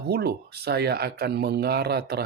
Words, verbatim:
Hulu saya akan mengarah terhadap